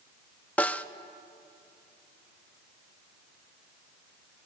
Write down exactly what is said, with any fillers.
(no speech)